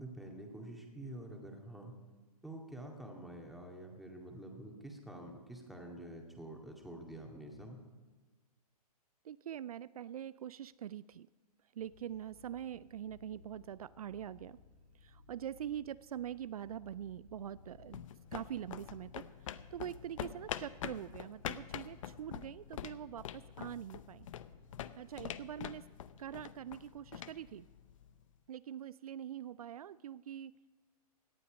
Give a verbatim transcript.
में पहनने की कोशिश की है और अगर हाँ, तो क्या काम आया या फिर मतलब किस काम किस कारण जो है छोड़ छोड़ दिया आपने ये सब? देखिए, मैंने पहले कोशिश करी थी, लेकिन समय कहीं न कहीं बहुत ज़्यादा आड़े आ गया और जैसे ही जब समय की बाधा बनी बहुत काफ़ी लंबे समय तक, तो वो एक तरीके से ना चक्र हो गया, मतलब वो चीज़ें छूट गईं तो फिर वो वापस आ नहीं पाईं। अच्छा, एक दो बार मैंने स करा करने की कोशिश करी थी, लेकिन वो इसलिए नहीं हो पाया क्योंकि